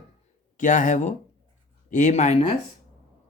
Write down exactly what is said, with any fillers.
क्या है वो, a माइनस